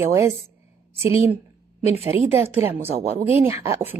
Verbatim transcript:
جواز سليم من فريدة طلع مزور وجايين يحققوا في